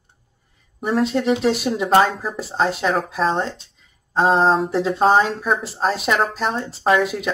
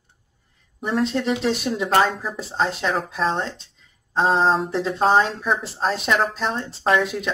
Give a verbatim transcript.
Limited Edition Divine Purpose Eyeshadow Palette. Um, the Divine Purpose Eyeshadow Palette inspires you to